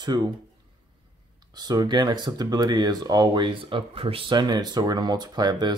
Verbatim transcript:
two. So again, acceptability is always a percentage. So we're gonna multiply this